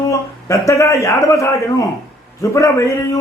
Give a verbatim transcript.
పెద్దగా ఏడవసాగెను. త్రిపుర వైరియు